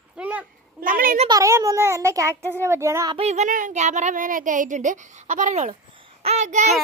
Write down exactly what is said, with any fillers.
നമ്മൾ ഇന്ന് പറയാൻ പോകുന്നത് എൻ്റെ കാക്ടസിനെ പറ്റിയാണ്. അപ്പോൾ ഇവന് ക്യാമറാമാനൊക്കെ ആയിട്ടുണ്ട്. ആ പറഞ്ഞോളൂ. ആ ഗൈസ്